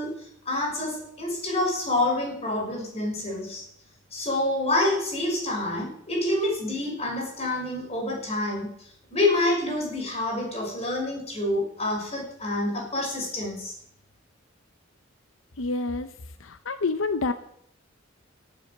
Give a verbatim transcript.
answers instead of solving problems themselves. So, while it saves time, it limits deep understanding over time. We might lose the habit of learning through effort and a persistence. Yes, and even that